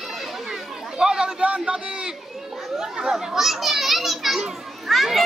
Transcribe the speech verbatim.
দাদি দাদি